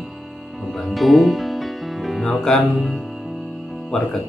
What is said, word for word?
membantu mengenalkan warga